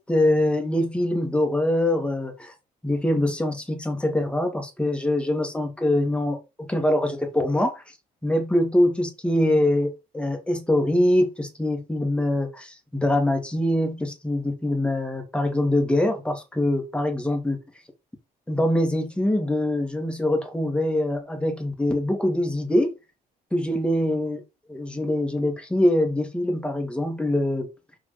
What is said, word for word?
heu, les films d'horreur, heu, les films de science-fiction et cetera parce que je je me sens qu'ils n'ont aucune valeur ajoutée pour moi, mais plutôt tout ce qui est, heu, historique, tout ce qui est film, heu, dramatique, tout ce qui est des films, heu, par exemple de guerre parce que, par exemple, dans mes études, heu, je me suis retrouvé, heu, avec des beaucoup des idées que je les je les je les pris, heu, des films par exemple, heu